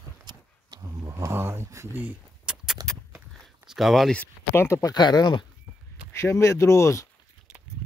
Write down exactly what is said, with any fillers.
Vai, filho. Os cavalos espantam pra caramba. Bicho é medroso.